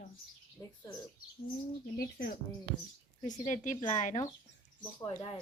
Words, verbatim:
เด็กเสิร์ฟอือเป็นเด็กเสิร์ฟอือคือสิได้ทิปลายเนาะบ่ค่อยได้